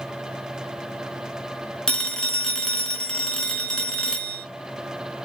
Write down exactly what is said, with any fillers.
(no speech)